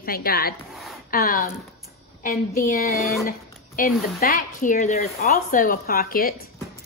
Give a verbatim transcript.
thank God. Um, and then in the back here, there's also a pocket